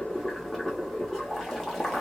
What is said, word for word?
(no speech)